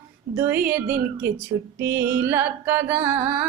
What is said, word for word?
दुई दिन के छुट्टी लक्का गाँव